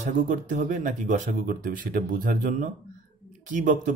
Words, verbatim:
লসাগু করতে হবে নাকি গসাগু করতে হবে সেটা বোঝার জন্য কি বক্তব্য